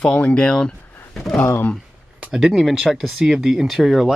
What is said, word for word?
falling down. Um, I didn't even check to see if the interior light